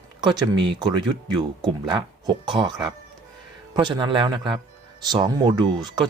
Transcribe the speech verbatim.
ก็จะมีกลยุทธ์อยู่กลุ่มละหกข้อครับเพราะฉะนั้นแล้วนะครับสองโมดูลก็